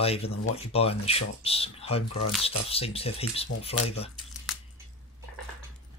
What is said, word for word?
flavour than what you buy in the shops. Homegrown stuff seems to have heaps more flavour.